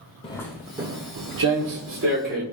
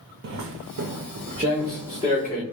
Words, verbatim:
Jen's staircase.